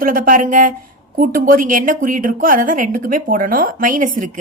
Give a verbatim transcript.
பாருங்க, கூட்டும் போது இங்க என்ன குறியீடு இருக்கோ அதை தான் ரெண்டுக்குமே போடணும். மைனஸ் இருக்கு.